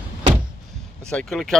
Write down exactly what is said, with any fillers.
A saíkılı